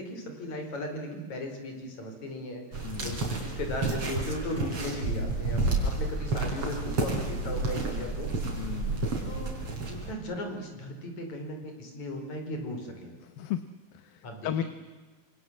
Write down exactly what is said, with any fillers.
देखिए, सबकी लाइफ अलग है लेकिन पेरेंट्स भी ये चीज़ समझते नहीं हैं। वो रिश्तेदार जब देखते हो तो रूठने के लिए आते हैं। अब आपने कभी शादियों में खूब और देखा होगा एक कन्या को, तो उनका जन्म इस धरती पे कहीं न कहीं इसलिए होता है कि रूठ सकें। आप कमी देखिए